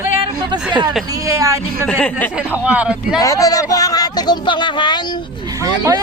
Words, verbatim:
Bayaran pa ba si Artie? Eh, anim na beses na siya ng warranty. Ito na po ang ate kong pangahan.